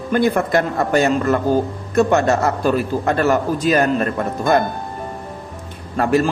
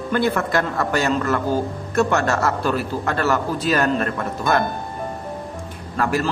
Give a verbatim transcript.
menyifatkan apa yang berlaku kepada aktor itu adalah ujian daripada Tuhan. Nabil